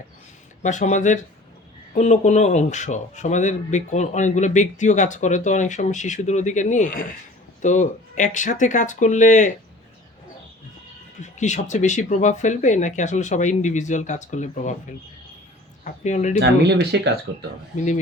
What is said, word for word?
বা সমাজের অন্য কোনো অংশ, সমাজের অনেকগুলো ব্যক্তিও কাজ করে তো অনেক সময় শিশুদের অধিকার নিয়ে, তো একসাথে কাজ করলে কি সবচেয়ে বেশি প্রভাব ফেলবে নাকি আসলে সবাই ইন্ডিভিজুয়াল কাজ করলে প্রভাব ফেলবে? আপনি অলরেডি মিলেমিশে কাজ করতে হবে।